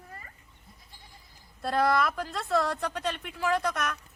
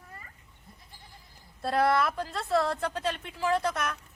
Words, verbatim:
तर आपण जसं चपात्याला पीठ मळतो का